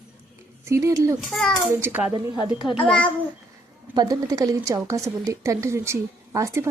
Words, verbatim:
సీనియర్ల నుంచి కాదని అధికారుల పదోన్నతి కలిగించే అవకాశం ఉంది. తండ్రి నుంచి ఆస్తి